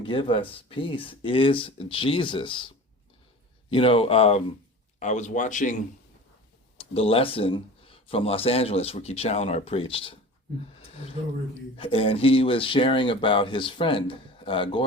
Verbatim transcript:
give us peace is Jesus. You know, um, I was watching the lesson from Los Angeles, Ricky Chaloner preached. And he was sharing about his friend, uh, Gordon.